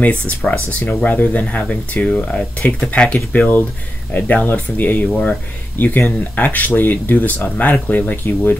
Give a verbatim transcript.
automates this process. You know, rather than having to uh, take the package build, uh, download from the A U R, you can actually do this automatically like you would